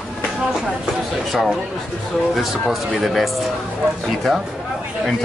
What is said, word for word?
So, this is supposed to be the best pita.